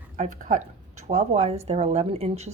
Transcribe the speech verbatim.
I've cut twelve wires. They're eleven inches